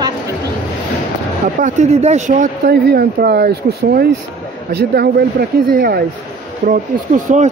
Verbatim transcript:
A partir de dez shots tá enviando para excursões. A gente derruba ele para quinze reais. Pronto, excursões.